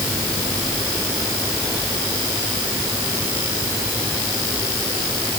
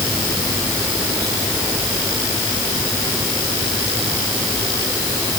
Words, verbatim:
(no speech)